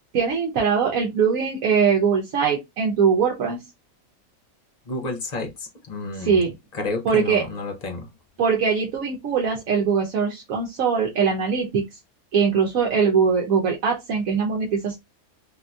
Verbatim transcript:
¿Tienes instalado el plugin eh, Google Site en tu WordPress? Google Sites. Mm, Sí, creo que no, porque, no lo tengo. porque allí tú vinculas el Google Search Console, el Analytics e incluso el Google, Google AdSense, que es la monetización